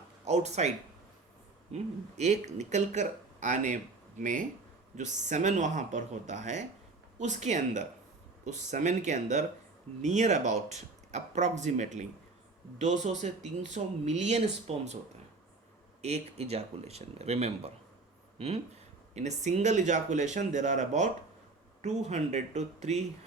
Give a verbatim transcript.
Outside, एक निकल कर आने में जो सेमेन वहाँ पर होता है उसके अंदर, उस सेमेन के अंदर नियर अबाउट अप्रॉक्सीमेटली दो सौ से तीन सौ मिलियन स्पर्म्स होते हैं एक इजैकुलेशन में. Remember, in a single ejaculation there are about two hundred to three